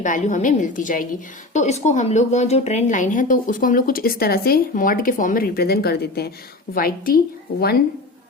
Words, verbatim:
Value हमें मिलती जाएगी। तो इसको हम लोग जो ट्रेंड लाइन है तो उसको हम लोग कुछ इस तरह से मॉड के फॉर्म में रिप्रेजेंट कर देते हैं। Y T one